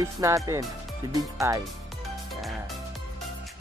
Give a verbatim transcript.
natin si Big Eye. Yan.